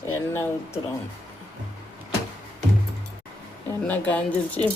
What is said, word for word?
எண்ணெய் ஊற்றுறோம். எண்ணெய் காஞ்சிருச்சு.